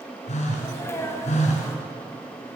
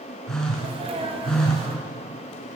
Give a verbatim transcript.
(no speech)